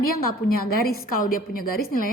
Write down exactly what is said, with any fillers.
dia nggak punya garis. Kalau dia punya garis nilainya